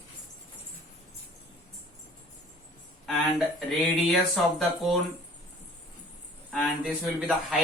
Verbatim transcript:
and radius of the cone, and this will be the height